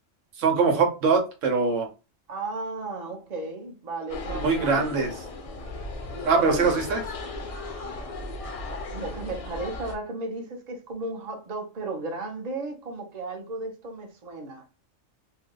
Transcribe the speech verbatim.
Son como hot dog, pero Ah, ok, vale, son muy grandes. Ah, pero ¿sí los viste? Me, me parece, ahora que me dices que es como un hot dog, pero grande, como que algo de esto me suena.